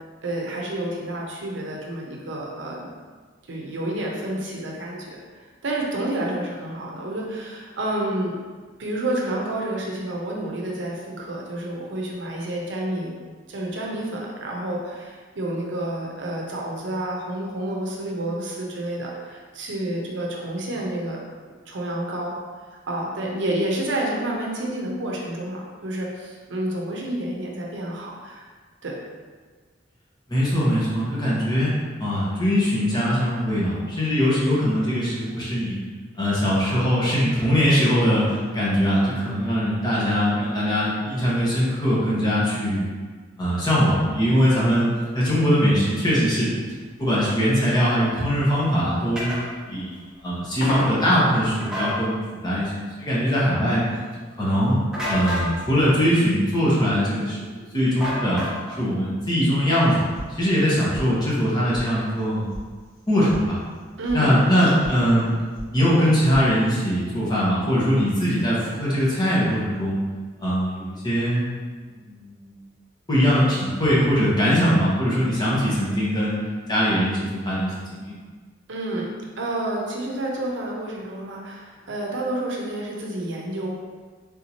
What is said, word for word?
呃，还是有挺大区别的这么一个呃，就有一点分歧的感觉。但是总体来说是很好的，我觉得嗯，比如说唇膏这个事情呢，我努力地在复刻，就是我会去买一些粘米就是粘米粉，然后有那个，呃，枣子啊，红红螺丝、绿螺丝之类的，去这个重现那个重阳膏。啊，但也也是在这慢慢精进的过程中嘛，就是，嗯，总归是一点一点在变好，对。没错没错，就感觉，啊，追寻家乡的味道，甚至有有可能这个食物是你，呃，小时候是你童年时候的感觉啊，就可能让人大家让大家印象更深刻，更加去，呃，向往。因为咱们在中国的美食确实是，不管是原材料还是烹饪方法都比，呃，西方的大部分食物要更复杂一些。所以感觉在海外，可能，呃，除了追寻做出来的这个食物，最终的是我们记忆中的样子，其实也在享受制作它的这样一个过程吧。那嗯。那，呃，你有跟其他人一起做饭吗？或者说你自己在复刻这个菜的过程中，呃，有一些，嗯，不一样的体会或者感想吗？或者说你想起曾经跟家里人一起做饭的经历吗？嗯，呃，其实在做饭的过程中的话，呃，大多数时间是自己研究。